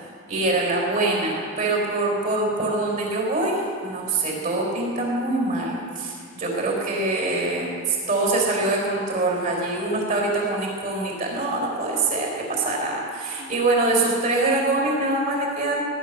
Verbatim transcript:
y era la buena, pero por, por, por donde yo voy, no sé, todo pinta muy mal. Yo creo que todo se salió de control. Allí uno está ahorita con una incógnita, no, no puede ser, ¿qué pasará? Y bueno, de sus tres dragones nada más le quedan